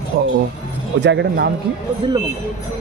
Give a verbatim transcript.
ও ও জায়গাটার নাম কি?